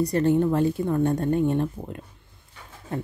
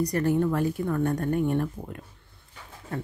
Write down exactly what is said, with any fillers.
ഈ സൈഡ് ഇങ്ങനെ വലിക്കുന്ന ഉടനെ തന്നെ ഇങ്ങനെ പോരും.